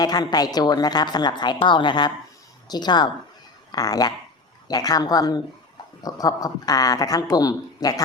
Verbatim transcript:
ให้ท่านไปจูนนะครับสำหรับสายเป้านะครับที่ชอบอ่าอยากอยากทำความอ่าจะทำกลุ่มอยาก